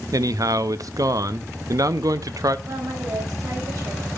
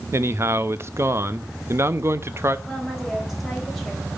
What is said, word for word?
Anyhow, it's gone. And now I'm going to try... Well, my ear, to tell you the truth.